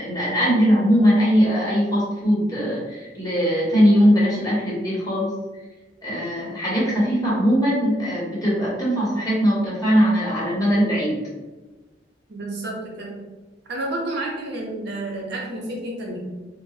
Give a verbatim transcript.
نأجل عموما اي اي فاست فود آه، لتاني يوم، بلاش الاكل بالليل خالص. آه، حاجات خفيفة عموما آه، بتبقى بتنفع صحتنا وبتنفعنا على على المدى البعيد. بالظبط كده. انا برضو معاك ان ال- الاكل مفيد جدا لينا.